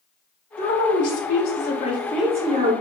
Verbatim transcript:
Oh, speaks as a perfect